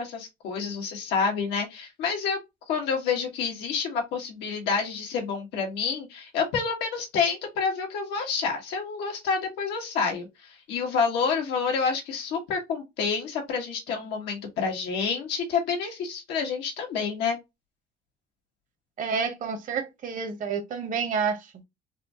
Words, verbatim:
essas coisas, você sabe, né. Mas eu quando eu vejo que existe uma possibilidade de ser bom pra mim, eu pelo menos tento pra ver o que eu vou achar. Se eu não gostar, depois eu saio. E o valor o valor eu acho que super compensa pra gente ter um momento pra gente e ter benefícios pra gente também, né. É, com certeza, eu também acho.